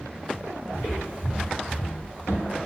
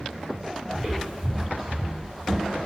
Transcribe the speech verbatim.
(no speech)